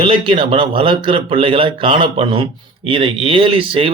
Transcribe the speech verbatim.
விலக்கி நம்ம வளர்க்கிற பிள்ளைகளாய் காணப்படணும். இதை ஏலி செய்வ